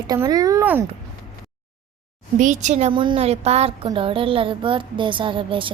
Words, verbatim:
Item എല്ലാം ഉണ്ട്. ബീച്ചിൻ്റെ മുന്നൊരു പാർക്കുണ്ട്, അവിടെ ഉള്ളൊരു ബർത്ത്ഡേ സെലിബ്രേഷൻ